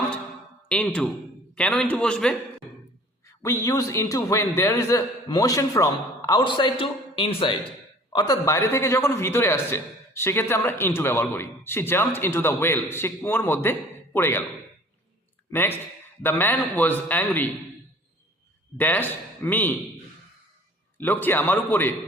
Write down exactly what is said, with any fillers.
into কেন into বসবে? we use into when there is a motion from outside to inside অর্থাৎ বাইরে থেকে যখন ভিতরে আসছে সেক্ষেত্রে আমরা into ব্যবহার করি। she jumped into the well সে কুয়োর মধ্যে পড়ে গেল। Next, the man was angry dash me লোকটি আমার উপরে